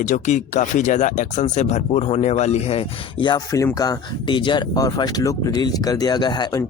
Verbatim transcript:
जो कि काफ़ी ज़्यादा एक्शन से भरपूर होने वाली है। यह फिल्म का टीजर और फर्स्ट लुक रिलीज कर दिया गया है।